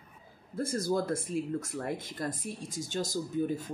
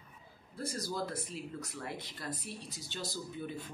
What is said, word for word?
This is what the sleeve looks like. You can see it is just so beautiful.